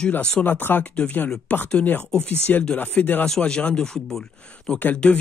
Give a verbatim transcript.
La Sonatrach devient le partenaire officiel de la Fédération algérienne de football. Donc elle devient